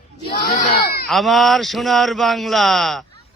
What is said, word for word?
আমার সোনার বাংলা।